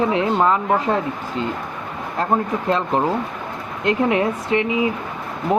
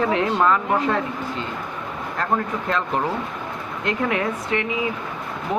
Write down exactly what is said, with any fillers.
এখানে মান বসায় দিচ্ছি। এখন একটু খেয়াল করো, এখানে শ্রেণীর